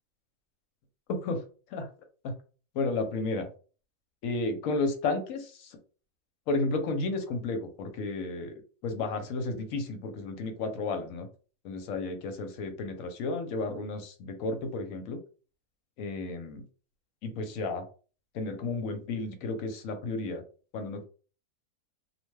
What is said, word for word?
Bueno, la primera. Eh, con los tanques, por ejemplo, con Jhin es complejo, porque pues bajárselos es difícil, porque solo tiene cuatro balas, ¿no? Entonces ahí hay que hacerse penetración, llevar runas de corte, por ejemplo, em, y pues ya tener como un buen build, creo que es la prioridad. Cuando no